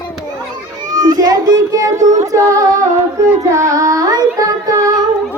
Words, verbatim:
যেদিকে দু চোখ যায় তাকাও।